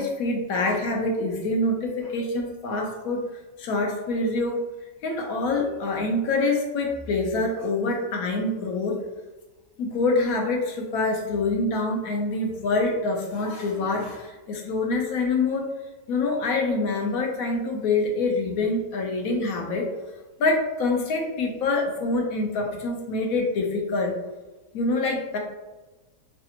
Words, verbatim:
feed bad habit, easily notifications, fast food, shorts video, and all uh, encourage quick pleasure over time growth. Good habits require slowing down, and the world does not reward slowness anymore. You know, I remember trying to build a reading, a reading habit, but constant people phone interruptions made it difficult. You know, like